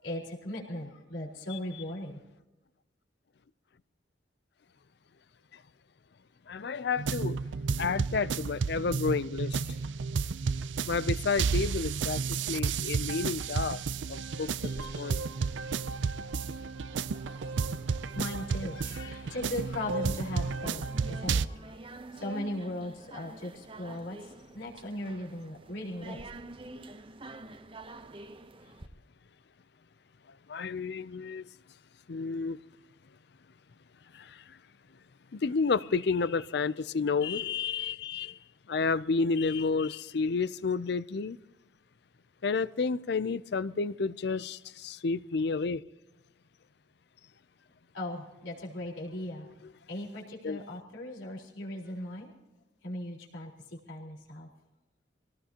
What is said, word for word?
It's a commitment, but so rewarding. I might have to add that to my ever growing list. My bedside table is practically a leaning tower of books at this point. Mine too. It's a good problem to have, though, isn't it? So many worlds uh, to explore. What's next on your reading, reading list? My reading list. Hmm, I'm thinking of picking up a fantasy novel. I have been in a more serious mood lately, and I think I need something to just sweep me away. Oh, that's a great idea. Any particular authors or series in mind? I'm a huge fantasy fan myself.